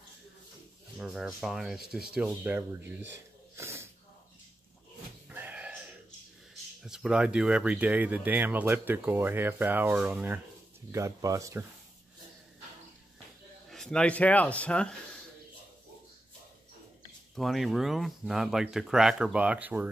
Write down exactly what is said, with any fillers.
Some of our finest distilled beverages. That's what I do every day. The damn elliptical, a half hour on there. It's a gut buster. It's a nice house, huh? Plenty of room. Not like the Cracker Box where